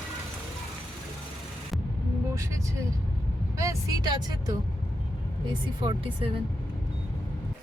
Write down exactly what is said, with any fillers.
বসেছে, হ্যাঁ সিট আছে তো, এসি ফর্টি সেভেন।